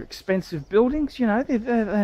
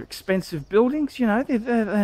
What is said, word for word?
expensive buildings, you know, they're, they're